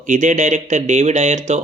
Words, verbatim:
ఇదే director David అయర్తో